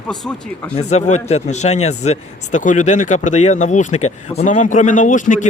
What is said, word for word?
По суті, а не заводьте отношення з, з такою людиною, яка продає навушники. По Вона суті, вам, крім навушників,